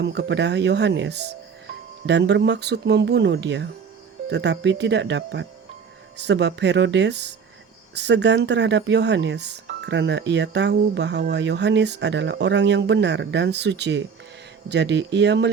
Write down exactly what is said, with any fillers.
kepada Yohanes dan bermaksud membunuh dia, tetapi tidak dapat, sebab Herodes segan terhadap Yohanes, karena ia tahu bahwa Yohanes adalah orang yang benar dan suci. Jadi ia